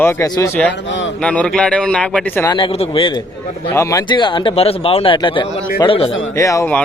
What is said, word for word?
okay చూసివా నా నురుకులాడే నాకు పట్టిస్తే నాన్న ఎక్కడికి పోయేది మంచిగా అంటే భరోసా బాగుండే అట్లయితే పడవు కదా ఏ